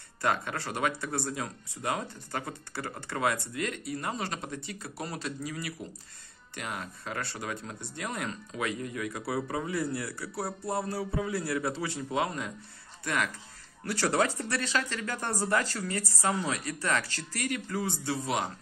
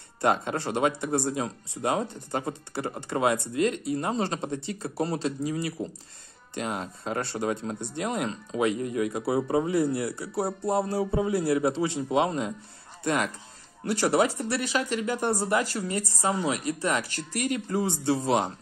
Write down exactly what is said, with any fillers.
Так, хорошо, давайте тогда зайдем сюда вот. Это так вот открывается дверь, и нам нужно подойти к какому-то дневнику. Так, хорошо, давайте мы это сделаем. Ой-ой-ой, какое управление, какое плавное управление, ребята, очень плавное. Так, ну что, давайте тогда решать, ребята, задачу вместе со мной. Итак, четыре плюс два.